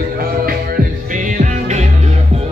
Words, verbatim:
(no speech)